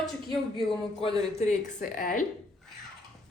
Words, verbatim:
Є в білому кольорі три ікс ель.